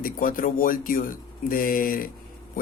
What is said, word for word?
de cuatro voltios de